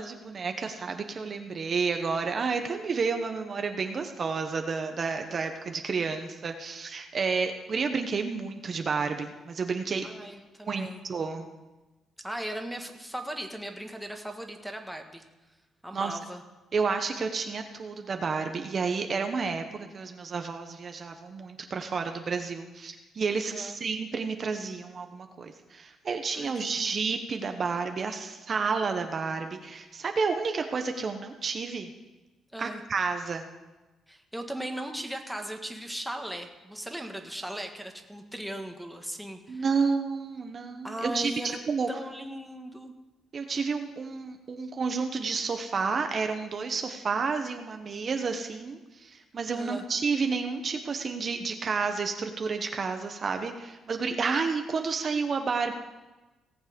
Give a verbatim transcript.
de boneca, sabe que eu lembrei agora. Ah, até me veio uma memória bem gostosa da, da, da época de criança. É, guria, eu brinquei muito de Barbie, mas eu brinquei Ai, também. muito. Ai, era a minha fa- favorita, minha brincadeira favorita era Barbie. Nossa, Amava. eu acho que eu tinha tudo da Barbie. E aí era uma época que os meus avós viajavam muito para fora do Brasil. E eles Ah, sempre me traziam alguma coisa. Aí eu tinha Ai, o que bom. Jeep da Barbie, a sala da Barbie. Sabe a única coisa que eu não tive? A Ah, casa. eu também não tive a casa, eu tive o chalé. Você lembra do chalé, que era tipo um triângulo assim? Não, não. Eu Ai, tive era tipo tão lindo. Eu tive um, um- um conjunto de sofá, eram dois sofás e uma mesa assim, mas eu não Ah, tive nenhum tipo assim de, de casa, estrutura de casa, sabe? Mas guri, ai, e quando saiu a Barbie?